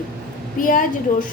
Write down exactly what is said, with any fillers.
পেঁয়াজ, রসুন